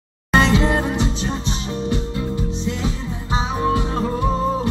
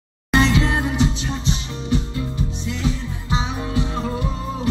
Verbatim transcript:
(no speech)